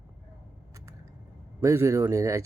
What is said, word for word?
မိတ်ဆွေတို့အနေနဲ့